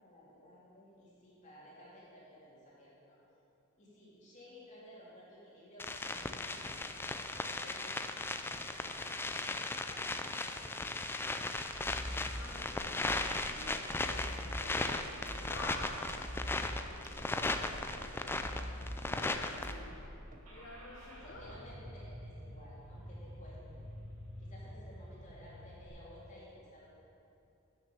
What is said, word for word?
Y sí, para dejar de tener esa miedo, ¿no? Y sí, Shay trata de romper tu equilibrio con que no te frustres igual, aunque te cueste. Quizás este es el momento de darte media vuelta y empezar de nuevo.